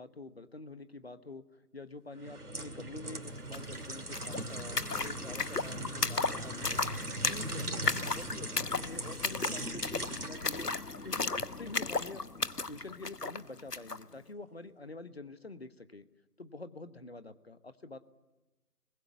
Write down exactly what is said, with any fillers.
बात हो, बर्तन धोने की बात हो या जो पानी आप अपने कमरों में इस्तेमाल करते हैं, जो खा अ, हमारे चारा चलाने के लिए दाल चढ़ाने में, ये जैसे बहुत ही अच्छी चीज़ है और सब इंसान को इसको सीखना चाहिए क्योंकि इससे ही हम फ्यूचर के लिए पानी बचा पाएँगे ताकि वो हमारी आने वाली जनरेशन देख सके। तो बहुत-बहुत धन्यवाद आपका। आपसे बात